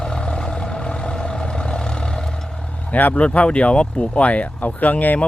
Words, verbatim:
นะครับรถเผาเดียวมาปลูกอ้อยเอาเครื่องไงมา